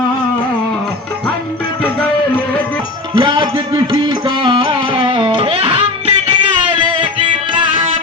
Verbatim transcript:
हम बिक गए लेकिन याद किसी का।